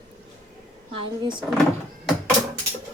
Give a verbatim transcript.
oil వేసుకుని